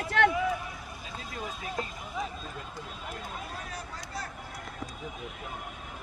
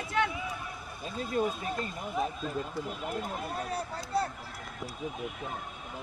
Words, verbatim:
was thinking now that to get to